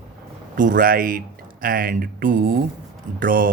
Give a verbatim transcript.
to write and to draw.